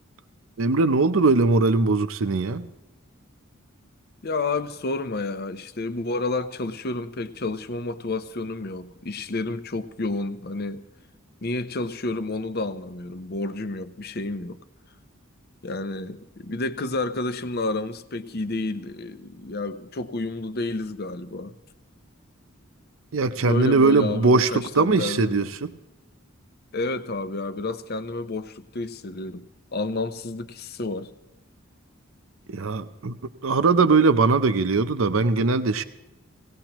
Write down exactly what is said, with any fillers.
Emre ne oldu böyle moralin bozuk senin ya? Ya abi sorma ya işte bu aralar çalışıyorum pek çalışma motivasyonum yok. İşlerim çok yoğun hani niye çalışıyorum onu da anlamıyorum. Borcum yok bir şeyim yok. Yani bir de kız arkadaşımla aramız pek iyi değil. Ee, Ya çok uyumlu değiliz galiba. Ya kendini Öyle böyle böyle abi birkaç boşlukta mı tane derdim var. hissediyorsun? Evet abi ya biraz kendimi boşlukta hissediyorum. Anlamsızlık hissi var. Ya arada böyle bana da geliyordu da ben genelde ş-